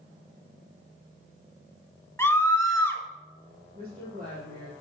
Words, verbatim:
Mister Vladimir